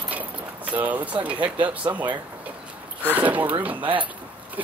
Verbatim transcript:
So it looks like we hecked up somewhere. Supposed to have more room than that.